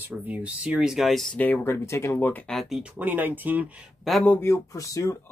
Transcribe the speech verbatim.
Review series, guys. Today we're going to be taking a look at the twenty nineteen Batmobile Pursuit